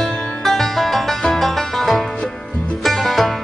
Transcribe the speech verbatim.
(no speech)